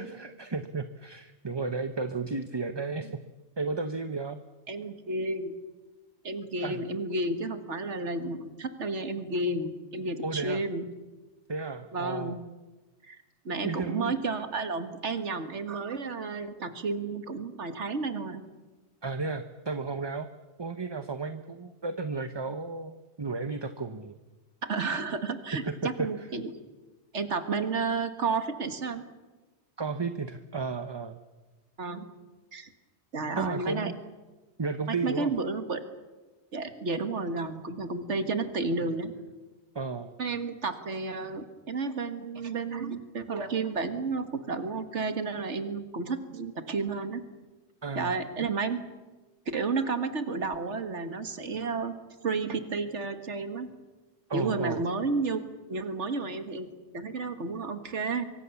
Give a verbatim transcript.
Đúng rồi đấy, cho chú chị tiền đấy. Em có tập gym gì không? Em ghiền, em ghiền, À, em ghiền chứ không phải là là thích đâu nha, em ghiền, em ghiền tập ô thế à? gym. Thế à? Vâng, Ồ. mà em cũng mới cho, à, lộn, em nhầm, em mới ờ, tập gym cũng vài tháng đây thôi. À thế à? Tập ở phòng nào? Ô khi nào phòng anh cũng đã từng người cháu rủ em đi tập cùng nhỉ? Chắc em tập bên uh, Core Fitness á. Coffee thì ờ ờ. Ờ, trời Nhưng ơi, mà mấy này, cũng gần công mấy ty mấy đúng cái không? bữa bữa dạ, dạ đúng rồi, gần cũng gần công ty cho nó tiện đường đó. Ờ. Mấy em tập thì ờ, em thấy bên em bên bên phòng gym vẫn phúc lợi cũng ok, cho nên là em cũng thích tập gym hơn đó. Trời, À. đây là mấy kiểu nó có mấy cái bữa đầu á, là nó sẽ ờ, free pê tê cho cho em á, Ồ những người mà ồ. mới như những người mới như mà em thì em cảm thấy cái đó cũng ok.